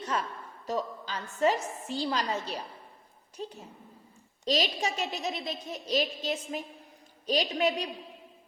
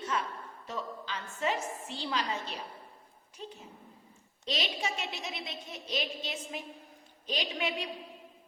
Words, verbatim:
था, तो answer C माना गया। ठीक है, एट का कैटेगरी देखिए। एट केस में एट में भी